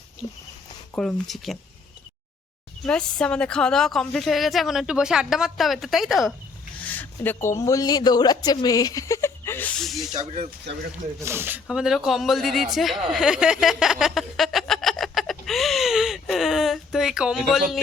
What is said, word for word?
গরম চিকেন। ব্যাস আমাদের খাওয়া দাওয়া কমপ্লিট হয়ে গেছে, এখন একটু বসে আড্ডা মারতে হবে তো, তাই তো? কম্বল নিয়ে দৌড়াচ্ছে মেয়ে, আমাদেরও কম্বল দিয়ে দিচ্ছে তো এই কম্বল